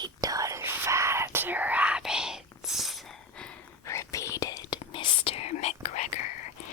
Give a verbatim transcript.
little fat rabbits, repeated Mister McGregor